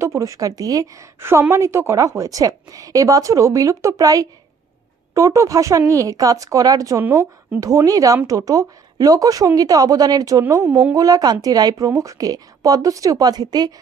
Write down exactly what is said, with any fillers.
বীরত্ব পুরস্কার দিয়ে সম্মানিত করা হয়েছে। এবছরও বিলুপ্ত প্রায় টোটো ভাষা নিয়ে কাজ করার জন্য ধনীরাম টোটো, লোকসঙ্গীতে অবদানের জন্য মঙ্গলা কান্তি রায় প্রমুখকে পদ্মশ্রী উপাধিতে